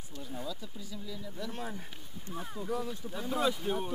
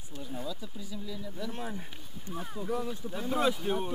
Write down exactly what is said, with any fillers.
Сложновато приземление, да? Нормально. Главное, что подбросить его.